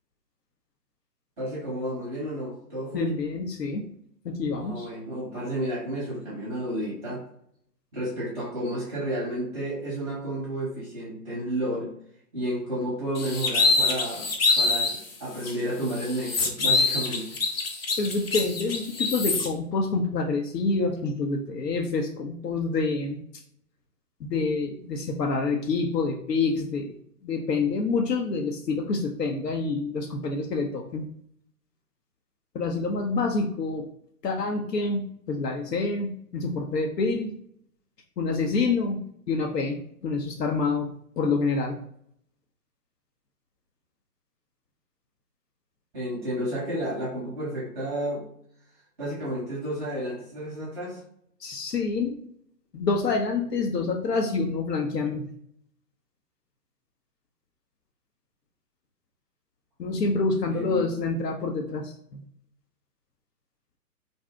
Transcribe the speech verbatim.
Parce, ¿cómo vamos? ¿Bien o no? ¿Todo Bien, full? bien, sí. Aquí Ah, vamos. bueno, parce, mira que me surge a mí una dudita respecto a cómo es que realmente es una compu eficiente en LOL y en cómo puedo mejorar para, para aprender a tomar el Nexus, básicamente. Pues depende de tipos de compos, compos agresivas, compos de T Fs, compos de, de, de separar el equipo, de picks, de, depende mucho del estilo que usted tenga y los compañeros que le toquen. Pero así lo más básico, tanque, pues la A D C, el soporte de pick, un asesino y una P. Con eso está armado por lo general. Entiendo, o sea que la, la compu perfecta básicamente es dos adelante, tres atrás. Sí, dos adelante, dos atrás y uno flanqueando. Uno siempre buscando los, la entrada por detrás.